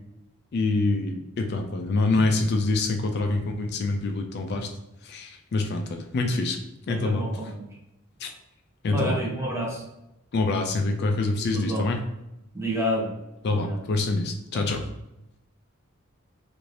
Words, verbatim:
E, e pronto, olha, não, não é assim todos os dias que se encontra alguém com conhecimento bíblico tão vasto. Mas pronto, olha, muito fixe. Então, bom, bom. Então, olha, amigo, um abraço. Um abraço, Henrique. Qualquer coisa preciso disto, está bem? Obrigado. Então lá, força nisso. Tchau, tchau.